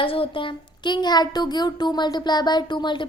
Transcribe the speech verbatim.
होते हैं. King had to give to multiply by two multiply